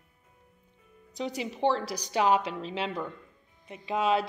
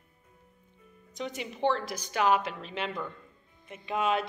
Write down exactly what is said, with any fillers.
So it's important to stop and remember that God